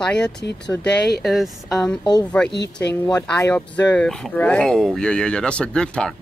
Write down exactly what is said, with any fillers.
Society today is um, overeating, what I observe, right? Oh, yeah, yeah, yeah. That's a good talk.